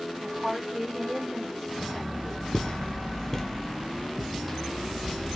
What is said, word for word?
Park area